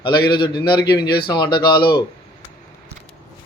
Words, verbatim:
అలాగే ఈరోజు డిన్నర్కి మేము చేసిన వంటకాలు